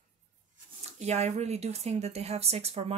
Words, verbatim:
Yeah, I really do think that they have sex for money.